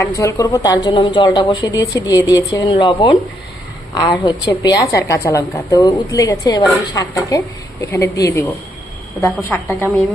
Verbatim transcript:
শাক ঝোল করবো, তার জন্য আমি জলটা বসিয়ে দিয়েছি, দিয়ে দিয়েছি লবণ আর হচ্ছে পেঁয়াজ আর কাঁচা লঙ্কা। তো উতলে গেছে, এবার আমি শাকটাকে এখানে দিয়ে দিব। তো দেখো শাকটাকে আমি